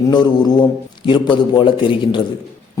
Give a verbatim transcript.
இன்னொரு உருவம் இருப்பது போல தெரிகின்றது.